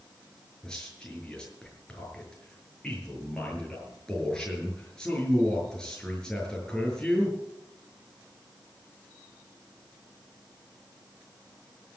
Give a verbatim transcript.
Mischievous pickpocket, evil-minded abortion, so you walk the streets after curfew?